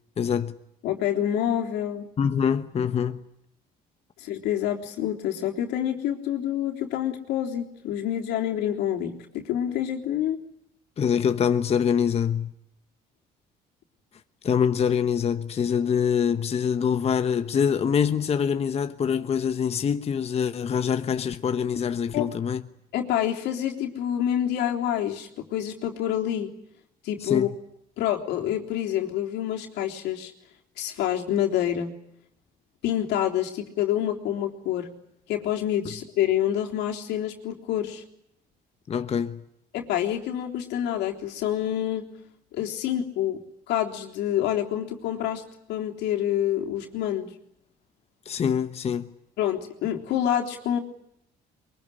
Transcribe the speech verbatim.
exato. ao pé do móvel, Uhum, uhum. de certeza absoluta. Só que eu tenho aquilo tudo, aquilo está um depósito. Os miúdos já nem brincam ali, porque aquilo não tem jeito nenhum. Pois aquilo está muito desorganizado. Está muito desorganizado. Precisa de, precisa de levar, precisa mesmo de ser organizado, pôr coisas em sítios, eh, arranjar caixas para organizares aquilo também. Epá, e fazer tipo mesmo D I Ys, para coisas para pôr ali. Tipo, Sim. pro- eu, por exemplo, eu vi umas caixas que se faz de madeira, pintadas, tipo cada uma com uma cor, que é para os miúdos saberem onde arrumar as cenas por cores. Ok. Epá, e aquilo não custa nada, aquilo são eh, cinco bocados de, olha, como tu compraste para meter eh, os comandos. Sim, sim. Pronto, hum, colados com